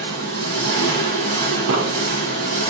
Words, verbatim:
(no speech)